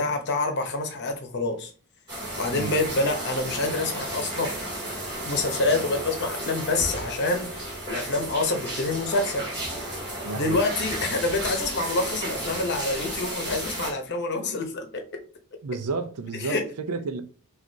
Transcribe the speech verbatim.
بتاع اربع خمس حلقات وخلاص. بعدين بقيت لا انا مش قادر اسمع اصلا مسلسلات وبقيت بسمع افلام بس عشان الافلام اقصر بكتير من المسلسل. دلوقتي انا بقيت عايز اسمع ملخص الافلام اللي على اليوتيوب، مش عايز اسمع الافلام ولا مسلسلات. بالظبط بالظبط فكره ال...